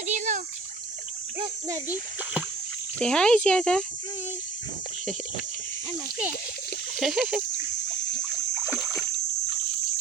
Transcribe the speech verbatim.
Daddy. Say hi, Siata. Hi. I'm a fish.